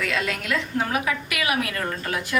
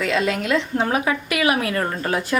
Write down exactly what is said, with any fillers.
അല്ലെങ്കിൽ നമ്മൾ കട്ടിയുള്ള മീനുകളുണ്ടല്ലോ, ചെറിയ